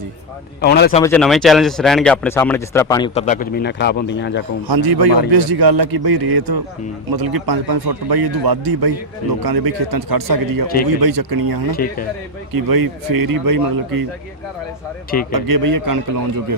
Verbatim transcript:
ਆਉਣ ਵਾਲੇ ਸਮੇਂ 'ਚ ਨਵੇਂ ਚੈਲੰਜਸ ਰਹਿਣਗੇ ਆਪਣੇ ਸਾਹਮਣੇ, ਜਿਸ ਤਰ੍ਹਾਂ ਪਾਣੀ ਉਤਰਦਾ, ਕੁਝ ਜ਼ਮੀਨਾਂ ਖਰਾਬ ਹੁੰਦੀਆਂ ਜਾਂ ਕੋਈ। ਹਾਂਜੀ ਬਾਈ, ਓਬਵੀਅਸ ਜੀ ਗੱਲ ਹੈ ਕਿ ਬਾਈ ਰੇਤ ਮਤਲਬ ਕਿ ਪੰਜ ਪੰਜ ਫੁੱਟ ਬਾਈ ਇਹ ਤੋਂ ਵੱਧ ਹੀ ਬਾਈ ਲੋਕਾਂ ਦੇ ਬਾਈ ਖੇਤਾਂ 'ਚ ਖੜ ਸਕਦੀ ਆ, ਉਹ ਵੀ ਬਾਈ ਚੱਕਣੀ ਆ, ਹੈ ਨਾ। ਠੀਕ ਹੈ ਕਿ ਬਾਈ ਫੇਰ ਹੀ ਬਾਈ ਮਤਲਬ ਕਿ ਠੀਕ ਹੈ ਅੱਗੇ ਬਾਈ ਇਹ ਕਣਕ ਲਾਉਣ ਜੋਗੇ